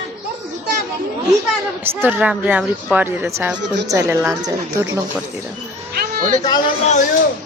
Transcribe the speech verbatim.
यस्तो राम्री राम्री परेर छ कुन चाहिँले लान्छ तुर्लुङकोतिर